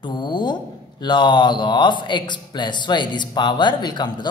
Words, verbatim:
two log of x plus y. This power will come to the